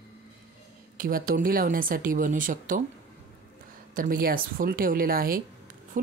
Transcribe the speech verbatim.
किंवा तोंडी लावण्यासाठी बनवू शकतो। तर मी गॅस फुल ठेवलेला आहे।